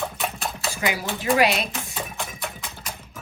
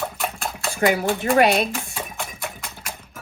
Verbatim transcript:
Scrambled your eggs.